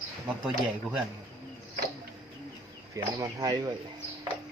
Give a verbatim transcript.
มันตัวใหญ่กว่าเพื่อนเปลี่ยนน้ำมันให้ด้วย